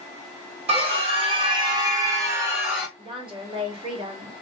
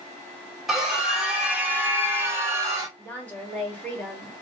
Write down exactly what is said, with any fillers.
Yonder lay freedom.